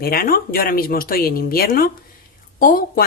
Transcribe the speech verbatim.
verano, yo ahora mismo estoy en invierno, o cuando